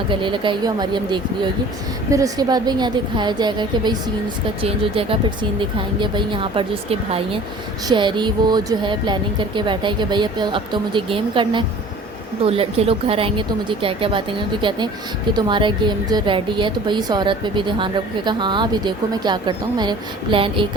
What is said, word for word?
गले लगाएगी और मरियम देख रही होगी। फिर उसके बाद भाई यहाँ दिखाया जाएगा कि भाई सीन इसका चेंज हो जाएगा। फिर सीन दिखाएंगे भाई यहाँ पर जो इसके भाई हैं शहरी, वो जो है प्लानिंग करके बैठा है कि भाई अब अब तो मुझे गेम करना है। तो लड़के लोग घर आएंगे तो मुझे क्या क्या बातें करें, तो कहते हैं कि तुम्हारा गेम जो रेडी है, तो भाई इस औरत पे भी ध्यान रखो। कहा हाँ अभी देखो मैं क्या करता हूँ, मैंने प्लान एक